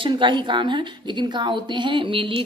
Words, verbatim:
का ही काम है, लेकिन कहाँ होते हैं मेनली